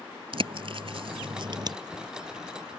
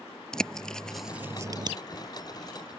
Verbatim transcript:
(no speech)